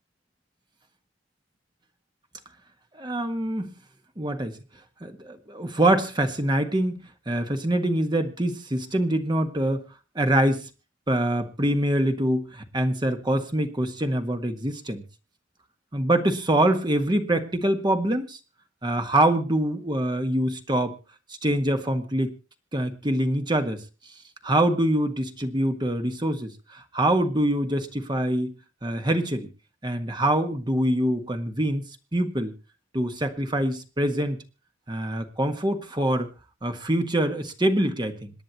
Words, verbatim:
um, what I say. Uh, What's fascinating uh, fascinating is that this system did not uh, arise uh, primarily to answer cosmic question about existence, but to solve every practical problems. Uh, how do uh, you stop stranger from click, uh, killing each others? How do you distribute uh, resources? How do you justify uh, hereditary? And how do you convince people to sacrifice present uh, comfort for uh, future stability? I think.